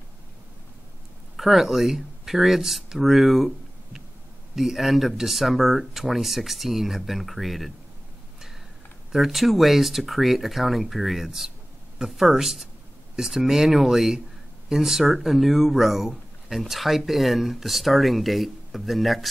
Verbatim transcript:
Currently, periods through the end of December twenty sixteen have been created. There are two ways to create accounting periods. The first is to manually insert a new row and type in the starting date of the next